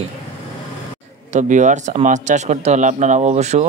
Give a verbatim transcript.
তো ভিউয়ার্স, মাছ চাষ করতে হলে আপনারা অবশ্যই